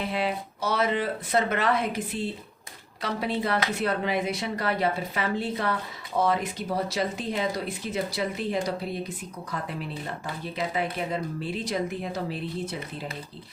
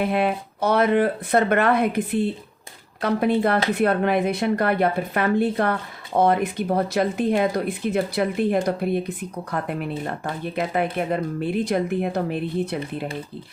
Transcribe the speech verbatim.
है और सरबराह है किसी कंपनी का, किसी ऑर्गेनाइजेशन का या फिर फैमिली का, और इसकी बहुत चलती है, तो इसकी जब चलती है तो फिर ये किसी को खाते में नहीं लाता। ये कहता है कि अगर मेरी चलती है तो मेरी ही चलती रहेगी।